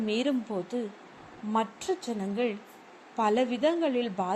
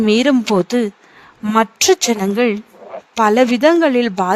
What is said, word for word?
மீறும் போது மற்ற ஜனங்கள் பல விதங்களில்